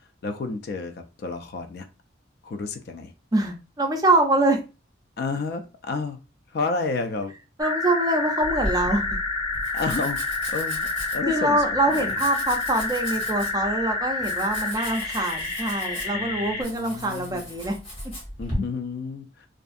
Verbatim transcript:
แล้วคุณเจอกับตัวละครเนี่ยคุณรู้สึกยังไง เราไม่ชอบเขาเลย อะฮะ อ้าว เพราะอะไรอะครับ? เราไม่ชอบเลยว่าเขาเหมือนเรา อ้าว เออ เออ คือเรา สงสัย เราเห็นภาพซับซ้อนตัวเองในตัวเขา แล้วเราก็เห็นว่ามันน่ารำคาญ ใช่ เราก็รู้ว่าเพื่อนก็รำคาญเราแบบนี้แหละ อื้อฮือ